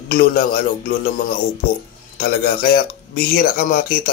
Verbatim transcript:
glue ng ano, glue ng mga upo. Talaga, kaya bihira ka makita